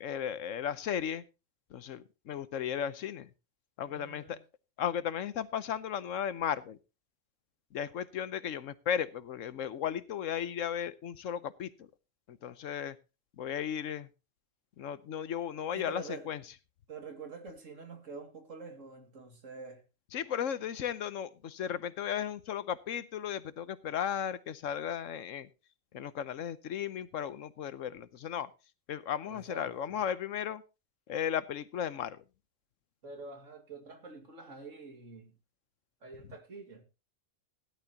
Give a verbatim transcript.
eh, la serie, entonces me gustaría ir al cine. Aunque también está, aunque también están pasando la nueva de Marvel. Ya es cuestión de que yo me espere, pues, porque me, igualito voy a ir a ver un solo capítulo. Entonces voy a ir, no, no, yo no voy a llevar la Pero, re- secuencia. pero recuerda que el cine nos queda un poco lejos, entonces... Sí, por eso te estoy diciendo, no, pues de repente voy a ver un solo capítulo y después tengo que esperar que salga en, en los canales de streaming para uno poder verlo. Entonces, no, eh, vamos a hacer algo. Exacto. Vamos a ver primero eh, la película de Marvel. Pero, ajá, ¿qué otras películas hay, hay en taquilla?